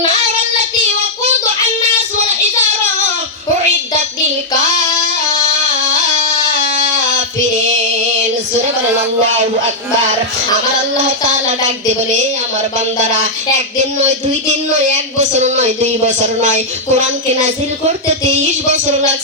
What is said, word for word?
نار التي وقودها الناس والحجارة أعدت للكافرين سبحان الله أكبر আমার আল্লাহ তাআলা ডাক দিয়ে বলে আমার বান্দারা একদিন নয় দুই দিন নয় এক বছর নয় দুই বছর নয় কোরআনকে নাযিল করতে তেইশ বছর